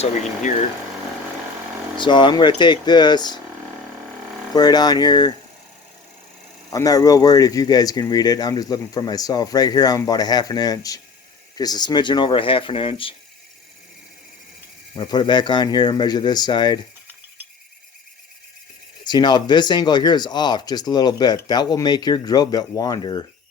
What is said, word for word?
so we can hear. So I'm going to take this, put it on here. I'm not real worried if you guys can read it. I'm just looking for myself. Right here I'm about a half an inch. Just a smidgen over a half an inch. I'm going to put it back on here and measure this side. See, now this angle here is off just a little bit. That will make your drill bit wander.